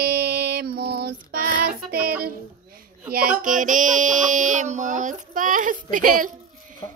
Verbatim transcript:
Queremos pastel. Ya queremos pastel.